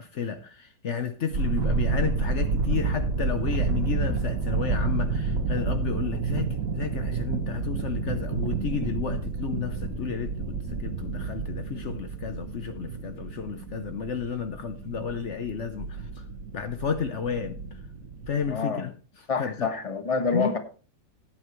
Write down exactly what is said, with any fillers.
مقفله. يعني الطفل بيبقى بيعاند في حاجات كتير، حتى لو ايه، يعني جينا في سنه ثانويه عامه كان الاب يقول لك ذاكر ذاكر عشان انت هتوصل لكذا، وتيجي دلوقتي تلوم نفسك تقول يا ريتني كنت ذاكرت ودخلت، ده في شغل في كذا وفي شغل في كذا وشغل في كذا، المجال اللي انا دخلت ده ولا ليه اي لازمه بعد فوات الاوان. فاهم الفكره؟ اه، صح فانت صح والله ده الواقع.